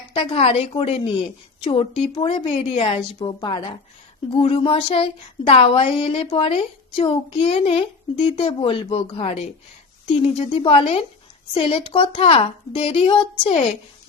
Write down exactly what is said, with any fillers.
একটা ঘাড়ে করে নিয়ে চটি পরে বেরিয়ে আসবো পাড়া। গুরুমশাই দাওয়ায় এলে পরে চৌকি এনে দিতে বলবো ঘরে। তিনি যদি বলেন সেলেট কথা, দেরি হচ্ছে,